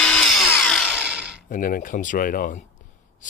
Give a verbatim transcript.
and then it comes right on.